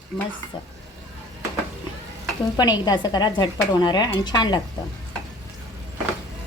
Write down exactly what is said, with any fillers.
मस्त. तुम्ही पण एकदा असं करा, झटपट होणार आहे आणि छान लागतं.